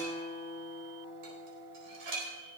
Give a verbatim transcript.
(no speech)